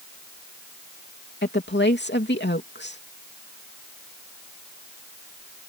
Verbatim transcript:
At the place of the oaks.